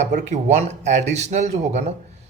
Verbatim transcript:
यहाँ पर कि वन एडिशनल जो होगा ना